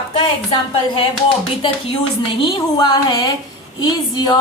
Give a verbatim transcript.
आपका एग्जाम्पल है वो अभी तक यूज नहीं हुआ है, इज योर